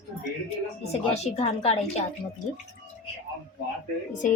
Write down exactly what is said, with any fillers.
ही सगळी अशी घाण काढायची आतमधली.